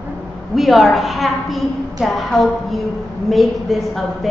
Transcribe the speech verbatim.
We are happy to help you make this a